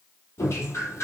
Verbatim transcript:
(no speech)